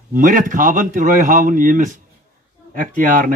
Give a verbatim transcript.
मरित खाबन रोय हावन यमिस अख्तियार